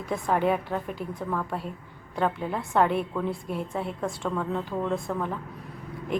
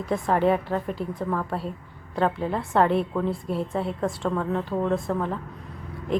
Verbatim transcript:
इथं साडे अठरा फिटिंगचं माप आहे, तर आपल्याला साडे एकोणीस घ्यायचं आहे. कस्टमरनं थोडंसं मला